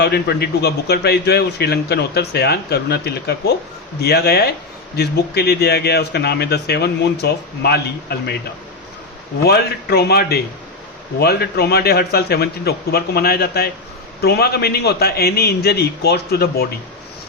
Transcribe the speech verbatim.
दो हज़ार बाईस का बुकर प्राइज जो है वो श्रीलंकन ऑथर सयान करुणातिलका को दिया गया है। जिस बुक के लिए दिया गया है उसका नाम है the seven moons of Mali Almeida. World trauma day, world trauma day हर साल सत्रह अक्टूबर को मनाया जाता है। ट्रोमा का मीनिंग होता है any injury cause to the body.